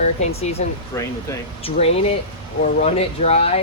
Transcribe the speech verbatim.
hurricane season. Drain the tank. Drain it or run it dry.